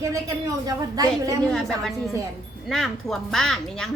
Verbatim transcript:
เก็บเล็กเก็บน้อยจะว่าได้อยู่แล้วมันสามสี่แสนน้ำท่วมบ้านนี่ยัง